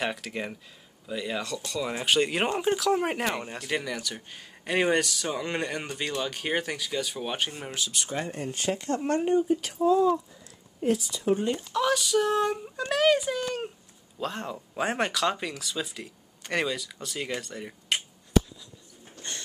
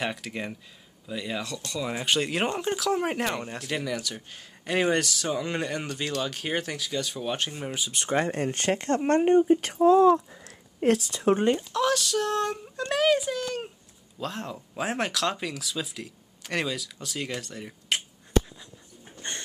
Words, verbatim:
contact again. But yeah, hold, hold on. Actually, you know what? I'm going to call him right now. Okay, and ask he didn't him. answer. Anyways, so I'm going to end the vlog here. Thanks you guys for watching. Remember to subscribe and check out my new guitar. It's totally awesome. Amazing. Wow. Why am I copying Swifty? Anyways, I'll see you guys later.